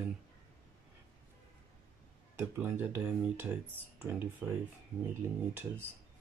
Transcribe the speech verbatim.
Then the plunger diameter is twenty-five millimeters.